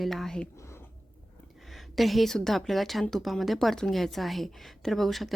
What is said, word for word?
आहे. तर हे सुद्धा आपल्याला छान तुपामध्ये परतून घ्यायचं आहे. तर बघू शकता